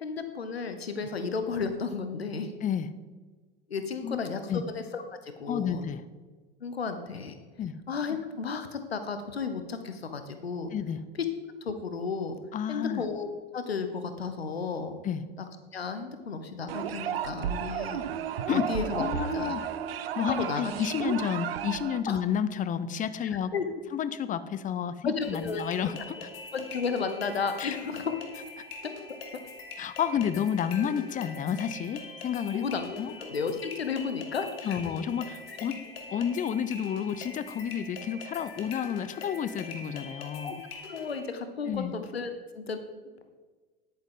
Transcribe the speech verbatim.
핸드폰을 집에서 잃어버렸던 건데 예. 이 음 친구랑 네. 약속은 했어 어 가지고 네네. 친구한테 예. 아 핸드폰 막 찾다가 도저히 못 찾겠어 가지고 네네. 피씨 카톡으로 "핸드폰 아. 못 찾을 것 같아서 네. 나 그냥 핸드폰 없이 나갈 테니까 우리 어디에서 만나자." 뭐 한 하고 한 이십 년 나갔거든요. 전 이십 년 전 만남처럼 지하철역 삼 번 출구 앞에서 맞아요, "생각이 맞아요. 난다." 막 이런 "어디에서 만나자." 이러고 아 근데 너무 낭만 있지 않나요 사실? 생각을 해 너무 보니까. 낭만인데요 실제로 해 보니까? 어 정말 어 언제 오는지도 모르고 진짜 거기서 이제 계속 사람 오나 안 오나 쳐다보고 있어야 되는 거잖아요. 어 그쵸. 이제 갖고 올 것도 예. 없으면 진짜